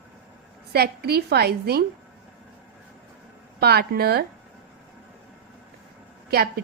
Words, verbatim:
sacrificing partner capital.